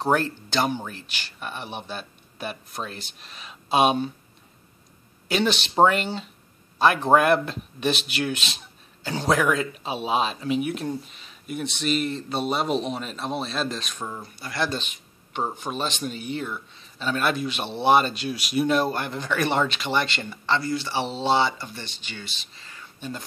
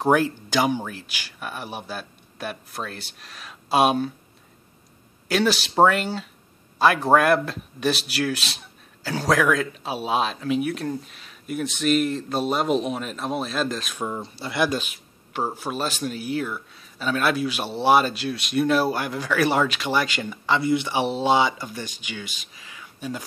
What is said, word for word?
great dumb reach. I love that, that phrase. Um, in the spring, I grab this juice and wear it a lot. I mean, you can you can see the level on it. I've only had this for I've had this for for less than a year, and I mean, I've used a lot of juice. You know, I have a very large collection. I've used a lot of this juice, and the